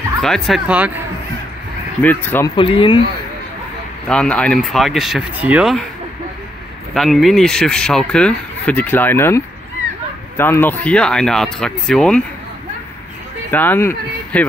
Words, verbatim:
Freizeitpark mit Trampolin, dann einem Fahrgeschäft hier, dann Minischiffschaukel für die Kleinen, dann noch hier eine Attraktion, dann hey,